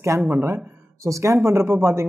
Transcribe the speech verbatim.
Scan பண்ணுறேன். So scan பண்ணுறப்போ பார்த்தீங்கன்னா